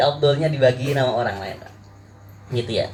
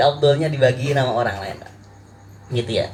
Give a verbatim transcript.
outdoornya dibagi sama orang lain gitu ya.